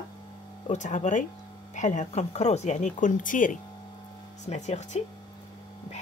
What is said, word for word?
وتعبري بحال هكا مكروز، يعني يكون متيري. سمعتي اختي؟